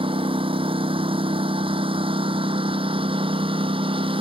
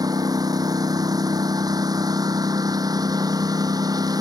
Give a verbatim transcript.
(no speech)